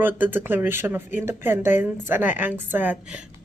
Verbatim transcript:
wrote the Declaration of Independence, and I answered,